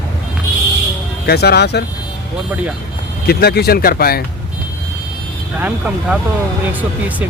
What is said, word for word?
कैसा रहा सर? बहुत बढ़िया। कितना क्वेश्चन कर पाए? टाइम कम था तो एक सौ तीस से